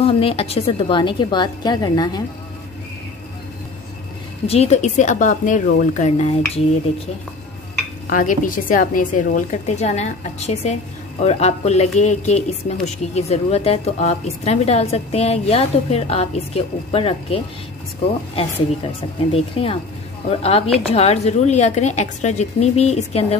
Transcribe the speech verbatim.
तो हमने अच्छे से दबाने के बाद क्या करना है जी, तो इसे अब आपने रोल करना है जी। ये देखिए आगे पीछे से आपने इसे रोल करते जाना है अच्छे से, और आपको लगे कि इसमें खुश्की की ज़रूरत है तो आप इस तरह भी डाल सकते हैं, या तो फिर आप इसके ऊपर रख के इसको ऐसे भी कर सकते हैं। देख रहे हैं आप। और आप ये झाड़ ज़रूर लिया करें, एक्स्ट्रा जितनी भी इसके अंदर